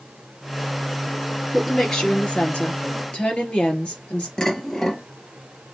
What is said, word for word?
Put the mixture in the centre, turn in the ends and